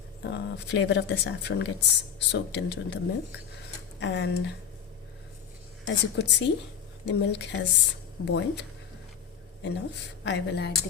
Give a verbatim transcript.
uh, flavor of the saffron gets soaked into the milk. And as you could see, the milk has boiled enough. I will add the